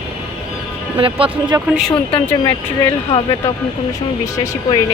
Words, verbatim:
মানে প্রথম যখন শুনতাম যে মেট্রো রেল হবে তখন কোনো সময় বিশ্বাসই করিনি।